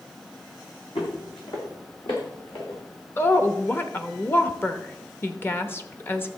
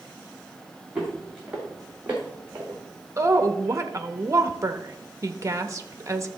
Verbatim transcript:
Oh, what a whopper, he gasped as